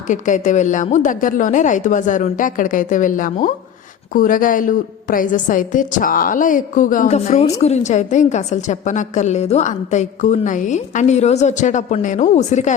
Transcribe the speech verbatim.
మార్కెట్కి అయితే వెళ్ళాము. దగ్గరలోనే రైతు బజార్ ఉంటే అక్కడికైతే వెళ్ళాము. కూరగాయలు ప్రైజెస్ అయితే చాలా ఎక్కువగా, ఇంకా ఫ్రూట్స్ గురించి అయితే ఇంకా అసలు చెప్పనక్కర్లేదు, అంత ఎక్కువ ఉన్నాయి. అండ్ ఈ రోజు వచ్చేటప్పుడు నేను ఉసిరికాయ